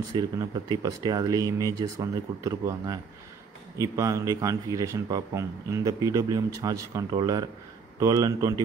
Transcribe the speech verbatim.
இருக்குன்னு பற்றி ஃபஸ்ட்டே அதிலே இமேஜஸ் வந்து கொடுத்துருப்பாங்க. இப்போ அதனுடைய கான்ஃபிகரேஷன் பார்ப்போம். இந்த PWM charge controller twelve and twenty